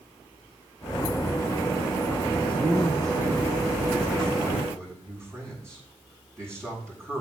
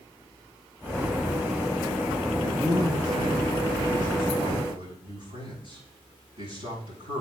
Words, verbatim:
New France. They stopped the curve.